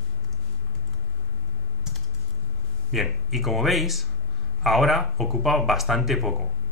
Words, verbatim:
Bien, y como veis, ahora ocupa bastante poco.